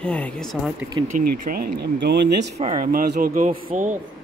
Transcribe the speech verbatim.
Yeah, I guess I'll have to continue trying. I'm going this far. I might as well go full.